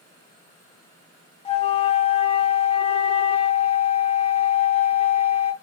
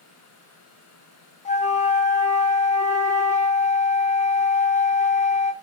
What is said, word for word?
(no speech)